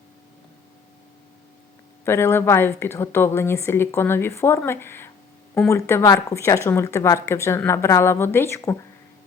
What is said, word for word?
Переливаю в підготовлені силіконові форми. У мультиварку, в чашу мультиварки вже набрала водичку